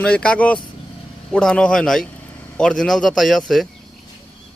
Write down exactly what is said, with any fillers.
কাগজ উঠানো হয় নাই, অরিজিনাল যাতাই আছে।